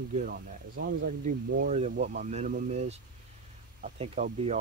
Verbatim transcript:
I'm good on that. As long as I can do more than what my minimum is, I think I'll be all